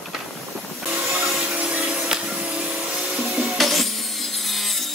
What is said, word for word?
(no speech)